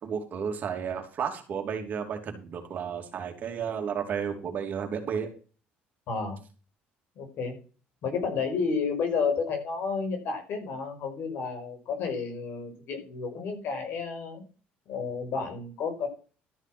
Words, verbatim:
Bộ tớ xài à, Flash của bên à, Python, được là xài cái à, Laravel của bên à, pê hát pê ấy. Ờ, ok. Mấy cái phần đấy thì bây giờ tôi thấy nó hiện đại phết mà hầu như là có thể ờ, thực hiện đúng những cái ờ, đoạn code